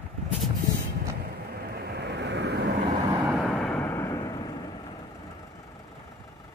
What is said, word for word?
(no speech)